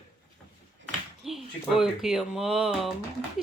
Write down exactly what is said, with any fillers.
Çık bakayım. Oy kıyamam.